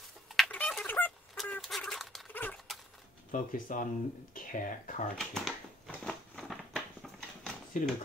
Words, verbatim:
Focus on car, car care. Suitable